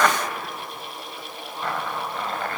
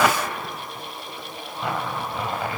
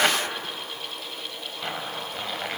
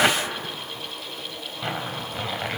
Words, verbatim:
(no speech)